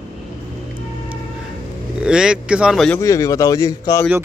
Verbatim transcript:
एक किसान भाइयों को ये भी बताओ जी, कागजों